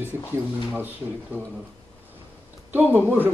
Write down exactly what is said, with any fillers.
эффективную массу электронов, то мы можем